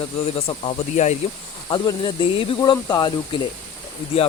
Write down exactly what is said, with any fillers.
ഇന്നത്തെ ദിവസം അവധിയായിരിക്കും. അതുപോലെ തന്നെ ദേവികുളം താലൂക്കിലെ വിദ്യാർത്ഥി